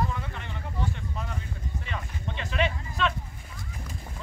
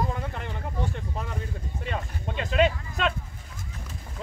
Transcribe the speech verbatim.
வணக்கம் கடை வணக்கம் போஸ்ட் பதினாறு வீடு கட்டி சரியா ஓகே ஸ்டடி ஸ்டார்ட்